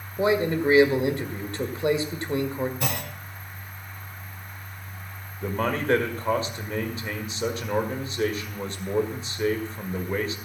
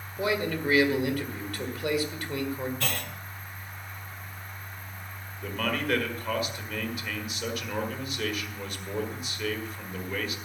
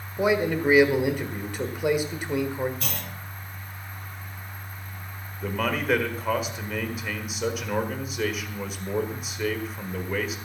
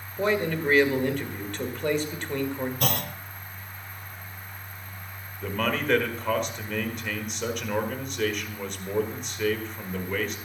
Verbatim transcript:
Quite an agreeable interview took place between Cornelius. The money that it cost to maintain such an organization was more than saved from the waste